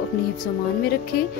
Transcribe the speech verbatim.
अपनी हिफ्ज़-ओ-मान में रखे।